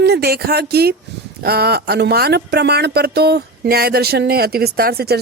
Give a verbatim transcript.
हमने देखा कि अनुमान प्रमाण पर तो न्याय दर्शन ने अति विस्तार से चर्चा